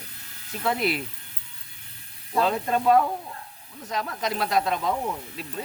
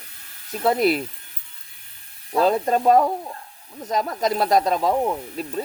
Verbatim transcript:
Si Kani, walang trabaho. Masama, Kani man tatrabaho, libre.